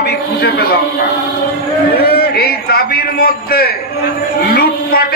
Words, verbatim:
আমি খুঁজে পেলাম না। এই দাবির মধ্যে লুটপাট